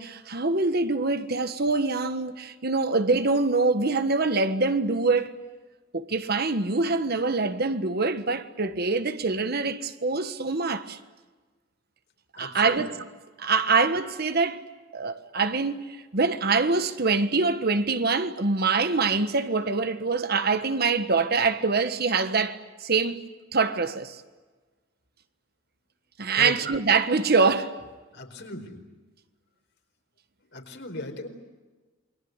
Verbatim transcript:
how will they do it? They are so young, you know, they don't know. We have never let them do it. Okay, fine, you have never let them do it, but today the children are exposed so much. I would Absolutely. I I would say that uh, I mean when I was twenty or twenty-one, my mindset, whatever it was, I, I think my daughter at twelve, she has that same thought process, and Correct. she's that mature. Absolutely. Absolutely. I think